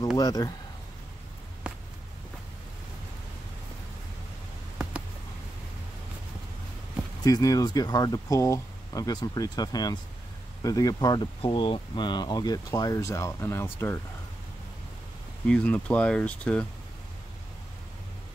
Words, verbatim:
the leather. These needles get hard to pull. I've got some pretty tough hands, but if they get hard to pull, uh, I'll get pliers out and I'll start using the pliers to